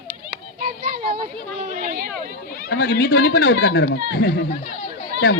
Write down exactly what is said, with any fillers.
मग मी दोन्ही पण आउट करणार मग.